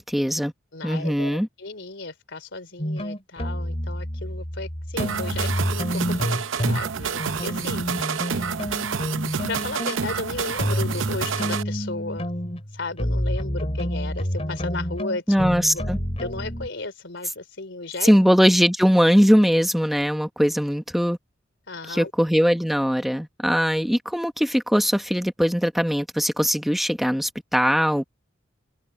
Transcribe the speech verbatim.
Certeza. Né, eu era Uhum. pequenininha, ia ficar sozinha e tal, então aquilo foi assim, foi já um pouco complicado, e assim pra falar a verdade eu nem lembro do rosto da pessoa, sabe, eu não lembro quem era, se eu passar na rua, tipo, Nossa. eu não reconheço, mas assim, o gesto Simbologia de um anjo mesmo, né, uma coisa muito que Aham. ocorreu ali na hora. Ai, e como que ficou sua filha depois no tratamento? Você conseguiu chegar no hospital?